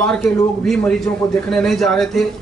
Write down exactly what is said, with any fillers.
परिवार के लोग भी मरीजों को देखने नहीं जा रहे थे।